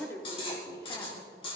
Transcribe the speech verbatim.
Other beliefs we have